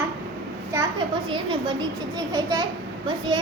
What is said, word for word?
ચાખે પછી એને બધી ખીચડી ખાઈ જાય પછી